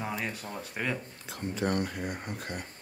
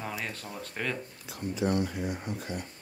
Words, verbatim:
Down here, so let's do it. Come down here, okay.